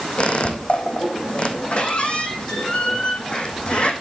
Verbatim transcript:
(no speech)